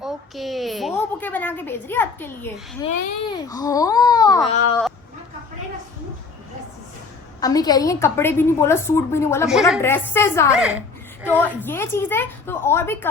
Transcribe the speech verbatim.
okay वो bouquet बना के भेज रही है आपके लिए हैं हाँ कपड़े ना सूट ड्रेसेस अम्मी कह रही है कपड़े भी नहीं बोला सूट भी नहीं बोला बोला ड्रेसेस आ रहे हैं तो ये चीज है तो और भी